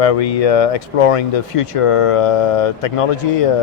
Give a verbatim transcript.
where we uh, exploring the future uh, technology. Uh,